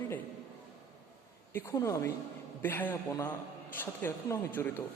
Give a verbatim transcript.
নাই। এখনো আমি বেহায়াপনার সাথে এখনো আমি জড়িত।